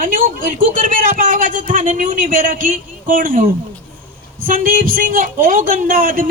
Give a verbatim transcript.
Cooker बेरा पाओगा जो थाने new नहीं बेरा की कौन है वो? संदीप सिंह ओ गंदा आदमी।